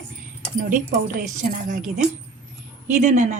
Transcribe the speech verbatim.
ನೋಡಿ ಪೌಡ್ರ್ ಎಷ್ಟು ಚೆನ್ನಾಗಾಗಿದೆ. ಇದನ್ನು